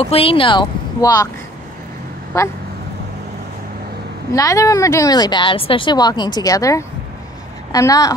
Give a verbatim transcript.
Oakley, no. Walk. Come on. Neither of them are doing really bad, especially walking together. I'm not